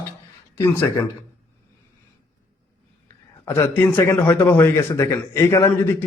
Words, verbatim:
তিন সেকেন্ড। আচ্ছা তিন সেকেন্ড হয়তো বা হয়ে গেছে, দেখেন এইখানে আমি যদি